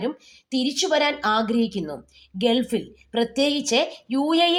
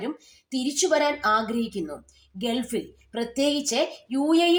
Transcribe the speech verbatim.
തിരിച്ചു വരാൻ ആഗ്രഹിക്കുന്നു. ഗൾഫിൽ, പ്രത്യേകിച്ച് യു എ